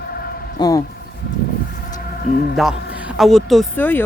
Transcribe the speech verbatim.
О, да. А от то все я